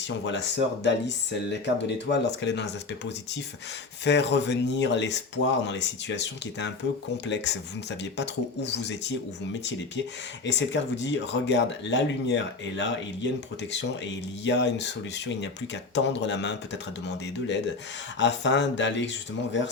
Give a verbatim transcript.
Si on voit la sœur d'Alice, la carte de l'étoile, lorsqu'elle est dans les aspects positifs, fait revenir l'espoir dans les situations qui étaient un peu complexes. Vous ne saviez pas trop où vous étiez, où vous mettiez les pieds. Et cette carte vous dit, regarde, la lumière est là, il y a une protection et il y a une solution. Il n'y a plus qu'à tendre la main, peut-être à demander de l'aide, afin d'aller justement vers